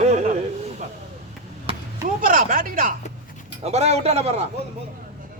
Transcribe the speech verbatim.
சூப்பரா பேட்டிங்டா நம்பரா விட்டா நம்பரா போதும் போதும்